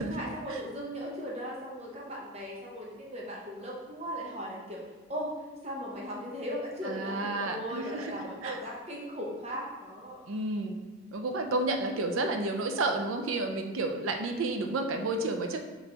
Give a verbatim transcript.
Thử hại xong rồi tự dưng nhỡ trượt ra, xong rồi các bạn bè, xong rồi những cái người bạn cùng lớp cũng á lại hỏi là, kiểu: "Ô, sao mà mày học như thế mà vẫn trượt được?" Trời À. ơi, nó lại là một cảm giác kinh khủng khác, đó. Ừm, đúng, cũng phải công nhận là, kiểu, rất là nhiều nỗi sợ, đúng không? Khi mà mình, kiểu, lại đi thi đúng vào cái môi trường mà trước